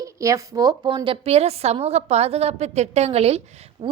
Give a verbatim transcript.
FO போன்ற பிற சமூக பாதுகாப்பு திட்டங்களில்